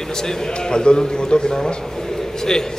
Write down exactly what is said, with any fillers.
No sé. ¿Faltó el último toque nada más? Sí,